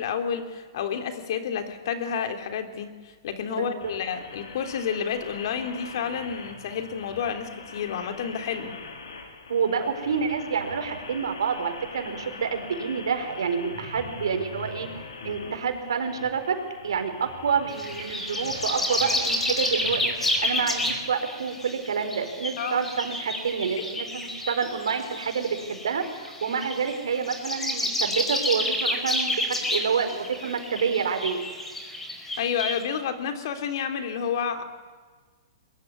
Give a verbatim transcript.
الاول او ايه الاساسيات اللي هتحتاجها الحاجات دي. لكن هو ال- الكورسز اللي بقت اونلاين دي فعلا سهلت الموضوع على ناس كتير، وعامة ده حلو. وبقوا في ناس يعملوا حاجتين مع بعض، وعلى فكره انا بشوف ده قد ايه ان ده يعني من حد يعني اللي هو ايه، انت حد فعلا شغفك يعني اقوى من من الظروف، واقوى بقى من حاجه اللي هو ايه انا ما عنديش وقت وكل الكلام ده. في ناس بتعرف تعمل حاجتين، يعني في ناس بتشتغل اونلاين في الحاجه اللي بتحبها، ومع ذلك هي مثلا مثبته في وظيفه مثلا بشكل اللي هو الوظيفه المكتبيه العاديه. ايوه ايوه بيضغط نفسه عشان يعمل اللي هو